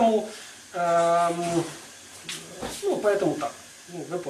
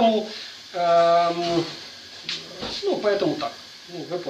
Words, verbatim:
Эм, ну, поэтому так. Ну, вы поняли.